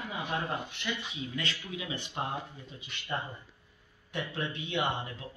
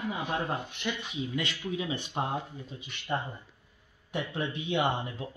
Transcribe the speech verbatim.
Správná barva předtím, než půjdeme spát, je totiž tahle. Teple bílá nebo